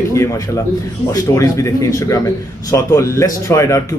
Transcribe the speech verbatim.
देखिए माशाल्लाह, और स्टोरीज भी देखिए इंस्टाग्राम में। सो तो लेट्स ट्राई इट आउट।